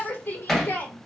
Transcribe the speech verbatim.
Everything again.